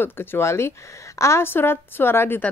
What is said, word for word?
kecuali A. Surat suara ditanda